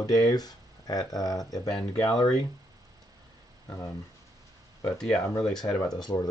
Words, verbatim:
Dave at uh, the Abandoned Gallery. Um, but yeah, I'm really excited about this Lord of the